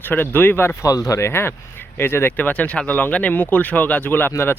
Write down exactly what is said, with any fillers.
বছরে দুইবার ফল ধরে। হ্যাঁ, এই যে দেখতে পাচ্ছেন সাদা লঙ্কান, এই মুকুল সহ গাছগুলো আপনারা